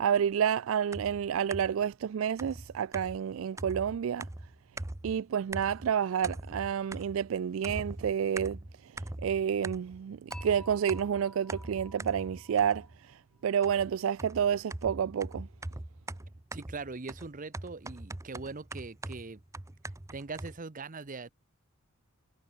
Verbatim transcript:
abrirla a, en, a lo largo de estos meses acá en, en Colombia. Y pues nada, trabajar um, independiente, eh, que conseguirnos uno que otro cliente para iniciar. Pero bueno, tú sabes que todo eso es poco a poco. Sí, claro, y es un reto y qué bueno que, que tengas esas ganas de